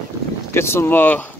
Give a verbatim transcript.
get some uh,